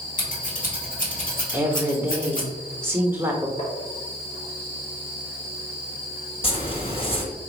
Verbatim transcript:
Every day seems like a